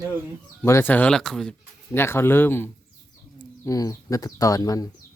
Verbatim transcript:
ถึงบ่ได้ใส่เฮาแล้วเขาเนี่ยเขาลืมอืมแล้วตัดตอนมัน